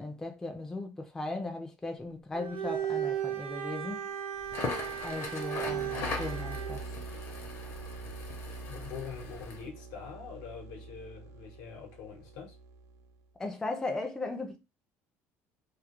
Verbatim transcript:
entdeckt, die hat mir so gut gefallen, da habe ich gleich irgendwie drei Bücher auf einmal von ihr gelesen. Also, ähm, vielen Dank das. Worum, worum geht's da oder welche, welche Autorin ist das? Ich weiß ja ehrlich gesagt,